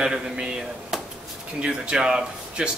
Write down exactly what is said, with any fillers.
better than me uh, can do the job just